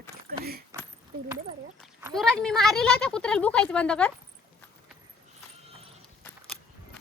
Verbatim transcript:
सूरज मी मारीला त्या कुत्र्याला बुकायचं बंद कर.